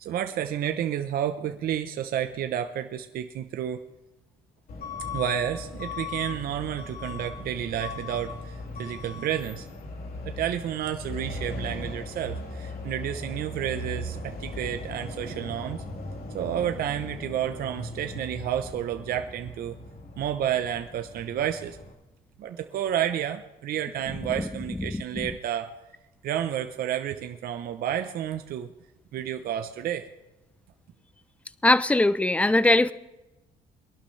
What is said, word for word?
So, what's fascinating is how quickly society adapted to speaking through wires. It became normal to conduct daily life without physical presence. The telephone also reshaped language itself, introducing new phrases, etiquette, and social norms. So, over time, it evolved from stationary household object into mobile and personal devices. But the core idea, real time voice communication, laid the groundwork for everything from mobile phones to video calls today. Absolutely. And the telephone